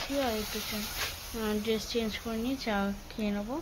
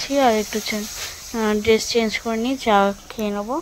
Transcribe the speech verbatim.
আর একটু dress change করে নিয়ে চা খেয়ে নেবো।